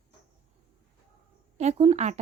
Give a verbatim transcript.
এখন আটা